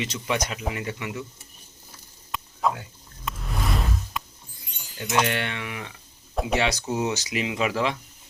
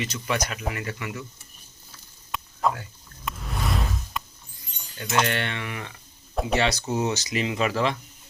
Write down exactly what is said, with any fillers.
चुप्पा छाड़लानी देखंतु एबे गैस को स्लिम कर दवा